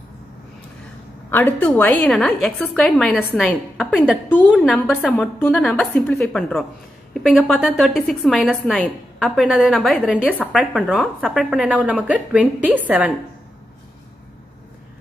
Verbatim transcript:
அடுத்து y என்னன்னா x squared minus nine. அப்ப இந்த two numbers மட்டும் தான் நம்ம simplify பண்றோம். இப்போ இங்க பார்த்தா thirty-six minus nine. அப்ப என்னது நம்ம இது ரெண்டையும் செப்பரேட் பண்றோம். செப்பரேட் பண்ண என்ன வரும் நமக்கு twenty-seven.